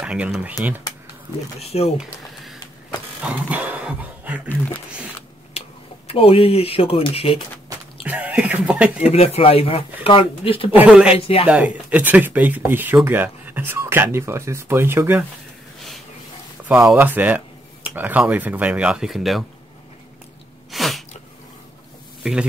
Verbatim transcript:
bang it on the machine. Yeah, but still. Oh, yeah, yeah, sugar and shit. Combined with a bit of flavour. Can't just to oh, it, the apple. No, it's just basically sugar. It's all candy for us. It's spun sugar. Wow, that's it. I can't really think of anything else we can do. We can